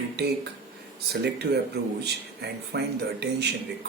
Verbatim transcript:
We'll take selective approach and find the attention required.